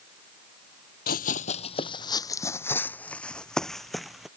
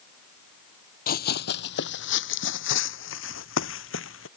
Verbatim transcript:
(no speech)